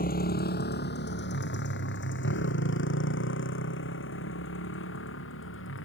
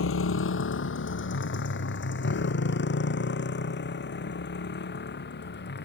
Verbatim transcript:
(no speech)